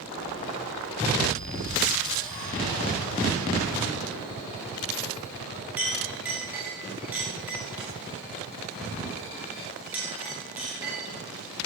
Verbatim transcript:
(no speech)